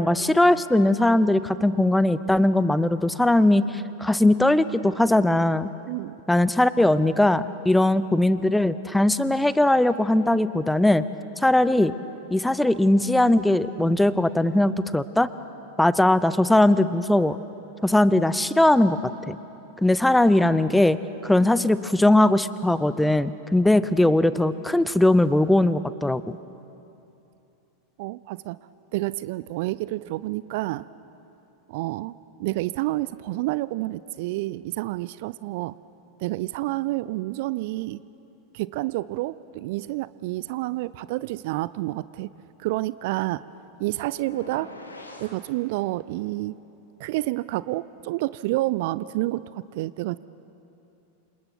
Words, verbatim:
뭔가 싫어할 수도 있는 사람들이 같은 공간에 있다는 것만으로도 사람이 가슴이 떨리기도 하잖아. 나는 차라리 언니가 이런 고민들을 단숨에 해결하려고 한다기보다는 차라리 이 사실을 인지하는 게 먼저일 것 같다는 생각도 들었다. 맞아, 나 저 사람들 무서워. 저 사람들이 나 싫어하는 것 같아. 근데 사람이라는 게 그런 사실을 부정하고 싶어 하거든. 근데 그게 오히려 더 큰 두려움을 몰고 오는 것 같더라고. 어, 맞아. 내가 지금 너 얘기를 들어보니까, 어, 내가 이 상황에서 벗어나려고만 했지, 이 상황이 싫어서 내가 이 상황을 온전히 객관적으로 이, 세, 이 상황을 받아들이지 않았던 것 같아. 그러니까 이 사실보다 내가 좀 더 이 크게 생각하고 좀 더 두려운 마음이 드는 것도 같아. 내가